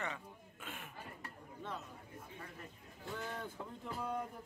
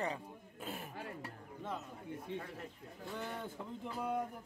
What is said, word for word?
না